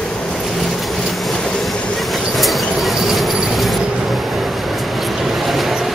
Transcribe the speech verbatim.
(no speech)